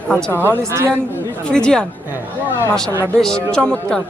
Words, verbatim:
আচ্ছা, Holstein Friesian, মাশাআল্লাহ বেশ চমৎকার।